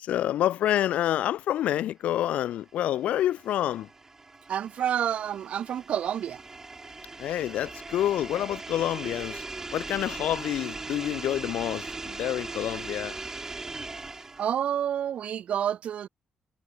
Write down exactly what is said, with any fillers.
So, my friend, uh, I'm from Mexico, and well, where are you from? I'm from I'm from Colombia. Hey, that's cool. What about Colombians? What kind of hobbies do you enjoy the most there in Colombia? Oh, we go to